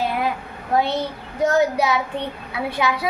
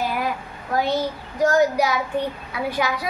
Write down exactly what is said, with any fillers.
हैं, वहीं जो विद्यार्थी अनुशासन